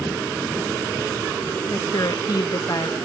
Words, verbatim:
What's your fee beside?